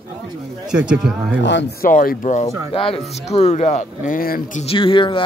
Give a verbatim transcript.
Check, check, check. Right, I'm sorry, bro. That is screwed up, man. Did you hear that?